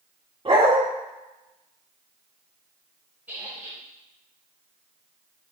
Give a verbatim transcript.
(no speech)